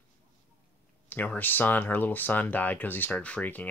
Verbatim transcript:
you know, her son, her little son died because he started freaking